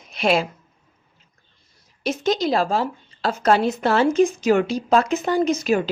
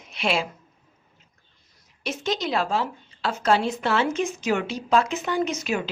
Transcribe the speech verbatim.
है। इसके अलावा अफ़गानिस्तान की सिक्योरिटी पाकिस्तान की सिक्योरिटी